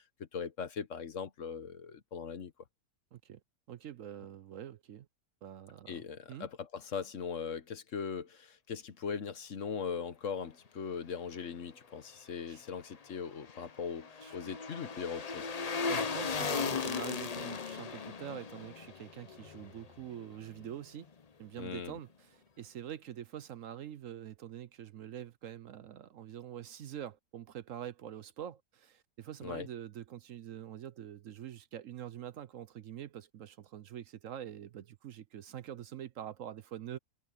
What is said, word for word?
que tu aurais pas fait par exemple, heu, pendant la nuit, quoi. OK. OK, bah, ouais, OK. Bah Et heu, mmh. à à part ça, sinon, heu, qu'est-ce que qu'est-ce qui pourrait venir sinon, heu, encore un petit peu déranger les nuits, tu penses? C'est c'est l'anxiété au au par rapport aux aux études ou il peut y avoir autre chose? Alors je pense que ça m'arrive de de me coucher un peu plus tard étant donné que je suis quelqu'un qui joue beaucoup aux jeux vidéo aussi. J'aime bien me Mmh. détendre et c'est vrai que des fois ça m'arrive, heu, étant donné que je me lève quand même à environ, ouais, six heures pour me préparer pour aller au sport. Des fois ça m'arrive Ouais. de de continuer de on va dire de de jouer jusqu'à une heure du matin quoi entre guillemets parce que, bah, je suis en train de jouer et cetera et bah, du coup j'ai que cinq heures de sommeil par rapport à des fois neuf